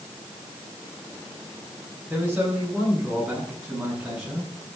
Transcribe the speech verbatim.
There is only one drawback to my pleasure.